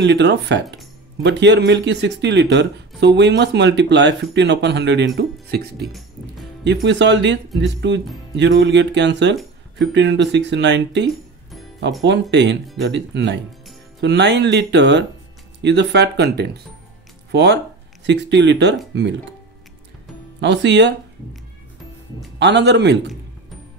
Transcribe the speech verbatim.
liter of fat. But here milk is sixty liter, so we must multiply fifteen upon one hundred into sixty. If we solve this, this two zero will get cancelled. fifteen into six is ninety upon ten, that is nine. So nine liter is the fat contents for sixty liter milk. Now see here another milk.